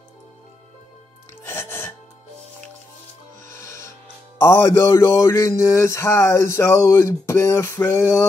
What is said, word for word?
Although loneliness has always been a friend